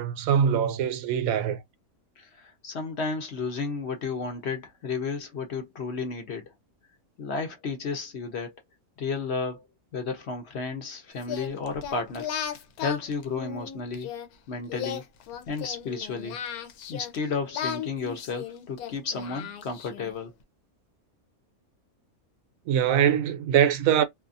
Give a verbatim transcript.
some losses redirect. Sometimes losing what you wanted reveals what you truly needed. Life teaches you that real love, whether from friends, family, or a partner, helps you grow emotionally, mentally, and spiritually instead of shrinking yourself to keep someone comfortable. Yeah, and that's the